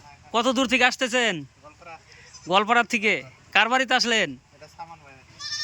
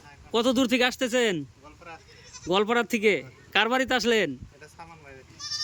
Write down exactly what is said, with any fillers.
কত দূর থেকে আসতেছেন? গোয়ালপাড়া থেকে। কার বাড়িতে আসলেন?